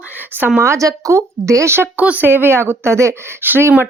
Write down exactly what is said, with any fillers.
ಸಮಾಜಕ್ಕೂ ದೇಶಕ್ಕೂ ಸೇವೆಯಾಗುತ್ತದೆ. ಶ್ರೀಮಠ